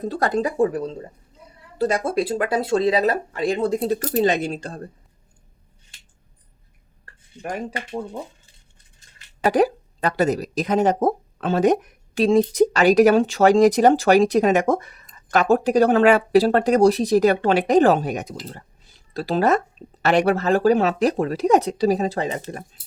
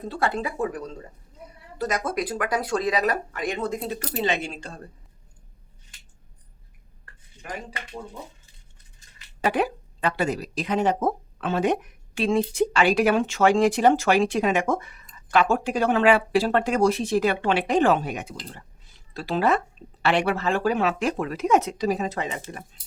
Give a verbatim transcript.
কিন্তু কাটিংটা করবে বন্ধুরা। তো দেখো পেছন পাটটা আমি সরিয়ে রাখলাম, আর এর মধ্যে কিন্তু একটু পিন লাগিয়ে নিতে হবে। ড্রয়িংটা করবো কাটে দাগটা দেবে। এখানে দেখো আমাদের তিন নিচ্ছি, আর এইটা যেমন ছয় নিয়েছিলাম ছয় নিচ্ছি। এখানে দেখো কাপড় থেকে যখন আমরা পেছন পাট থেকে বসিয়েছি এটা একটু অনেকটাই লং হয়ে গেছে বন্ধুরা। তো তোমরা আর একবার ভালো করে মাপ দিয়ে করবে, ঠিক আছে? তুমি এখানে ছয় দাগ দিলাম।